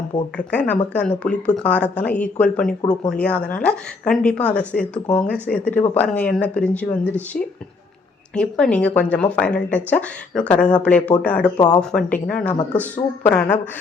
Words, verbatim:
போட்டிருக்கேன். நமக்கு அந்த புளிப்பு காரத்தெல்லாம் ஈக்குவல் பண்ணி கொடுக்கும் இல்லையா, அதனால் கண்டிப்பாக அதை சேர்த்துக்கோங்க. சேர்த்துட்டு இப்போ பாருங்கள் எண்ணெய் பிரிஞ்சு வந்துடுச்சு. இப்போ நீங்கள் கொஞ்சமாக ஃபைனல் டச்சாக கருவேப்பிலையை போட்டு அடுப்பு ஆஃப் பண்ணிட்டீங்கன்னா நமக்கு சூப்பரான